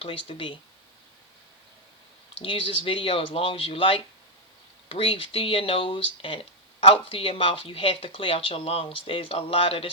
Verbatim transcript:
place to be. Use this video as long as you like. Breathe through your nose and out through your mouth. You have to clear out your lungs. There's a lot of this